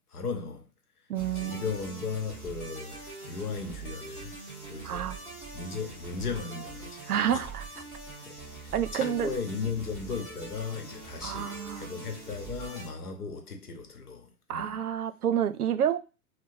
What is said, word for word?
발언은 음. 이병헌과 그 유아인 주연의 아. 문제 문제 많은 영화죠. 아. 아니 근데 창고에 이 년 정도 있다가 이제 다시 아. 개봉했다가 망하고 오티티로 들러온. 아 저는 이병